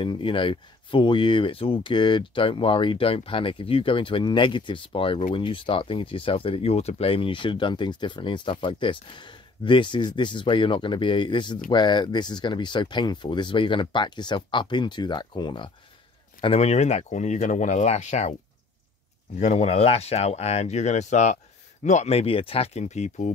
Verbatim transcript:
you know, for you, it's all good, don't worry, don't panic. If you go into a negative spiral and you start thinking to yourself that you're to blame and you should have done things differently and stuff like this, this is this is where you're not going to be a, this is where this is going to be so painful. This is where you're going to back yourself up into that corner, and then when you're in that corner, you're going to want to lash out. You're going to want to lash out, and you're going to start not maybe attacking people,